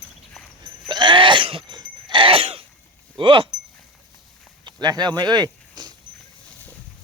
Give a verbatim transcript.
โอ้แล้วแล้วไหมเอ้ย